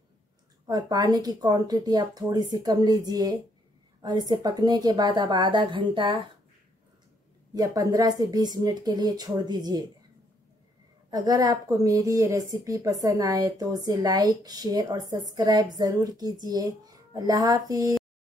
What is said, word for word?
और पानी की क्वांटिटी आप थोड़ी सी कम लीजिए। और इसे पकने के बाद आप आधा घंटा या पंद्रह से बीस मिनट के लिए छोड़ दीजिए। अगर आपको मेरी ये रेसिपी पसंद आए तो उसे लाइक, शेयर और सब्सक्राइब ज़रूर कीजिए। अल्लाह हाफिज़।